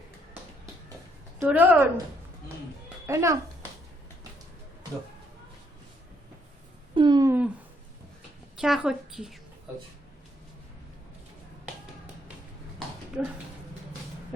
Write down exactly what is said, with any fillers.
Turun. Hmm. Ano? Dur. Hmm. চা করছি। আচ্ছা।